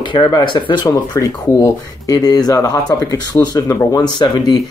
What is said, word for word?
care about, except for this one looked pretty cool. It is uh, the Hot Topic exclusive number one seventy